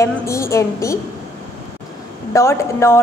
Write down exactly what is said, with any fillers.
M E N T dot North